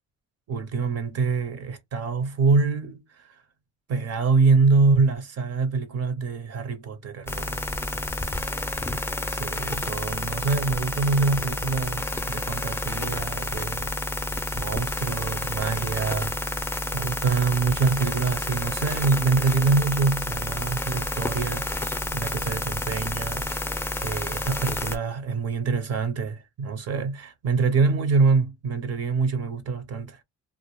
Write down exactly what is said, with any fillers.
Últimamente he estado full pegado viendo la saga de películas de Harry Potter, hermano. Sí, eso, no sé, me gustan mucho las películas de fantasía, de monstruos, magia. Me gustan mucho las películas así, no sé, me, me entretienen mucho. Además, la historia en la que se desempeña eh, estas películas es muy interesante. No sé, me entretiene mucho, hermano. Me entretiene mucho, me gusta bastante.